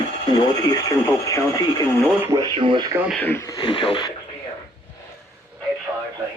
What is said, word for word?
northeastern Polk County in northwestern Wisconsin until six p m